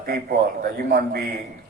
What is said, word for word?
people, the human being,